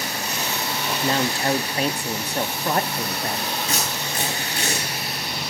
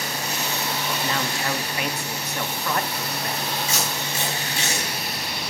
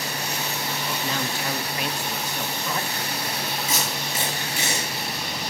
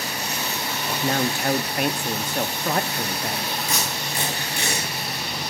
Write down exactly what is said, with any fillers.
Now I'm tired fancying himself thoughtful about it.